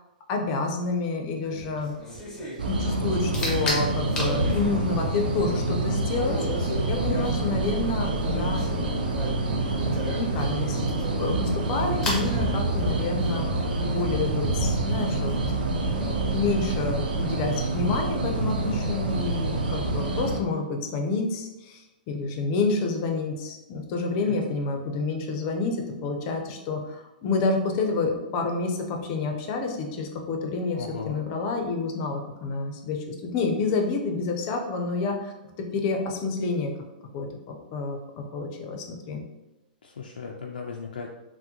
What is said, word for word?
обязанными или же чувствуют, что как бы им нужно в ответ тоже что-то сделать, я поняла, что, наверно, я неправильно с поступаю, и нужно как-то, наверно, более быть, знаешь, вот, меньше уделять внимания к этому отношению, как бы просто, может быть, звонить или же меньше звонить. Но в то же время я понимаю, буду меньше звонить, это получается, что мы даже после этого пару месяцев вообще не общались, и через какое-то время я все-таки Ага. набрала и узнала, как она себя чувствует. Не, без обиды, безо всякого, но я как-то переосмысление как- какое-то по- по- получилось внутри. Слушай, а тогда возникает